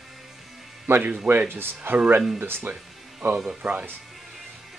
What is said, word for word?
Mind you, his wage is horrendously overpriced.